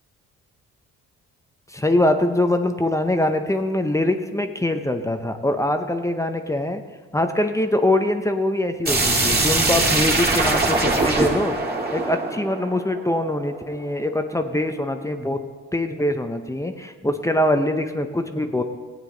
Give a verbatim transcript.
सही बात है। जो मतलब पुराने गाने थे उनमें लिरिक्स में खेल चलता था, और आजकल के गाने क्या है, आजकल की जो ऑडियंस है वो भी ऐसी हो चुकी है कि उनको आप म्यूजिक के नाम पे कुछ भी दे दो। एक अच्छी मतलब उसमें टोन होनी चाहिए, एक अच्छा बेस होना चाहिए, बहुत तेज बेस होना चाहिए, उसके अलावा लिरिक्स में कुछ भी बोल